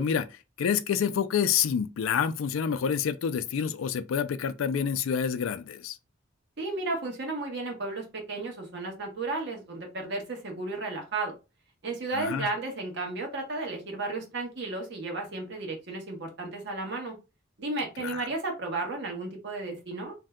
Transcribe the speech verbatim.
Mira, ¿crees que ese enfoque sin plan funciona mejor en ciertos destinos o se puede aplicar también en ciudades grandes? Sí, mira, funciona muy bien en pueblos pequeños o zonas naturales, donde perderse es seguro y relajado. En ciudades Ajá. grandes, en cambio, trata de elegir barrios tranquilos y lleva siempre direcciones importantes a la mano. Dime, ¿te Claro. animarías a probarlo en algún tipo de destino?